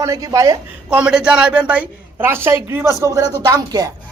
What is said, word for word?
অনেকেই ভাই কমেন্টে জানাবেন ভাই রাজশাহী গ্রিবাস কবুতরের এত দাম কে?